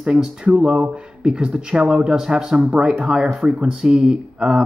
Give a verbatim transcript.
things too low because the cello does have some bright higher frequency uh,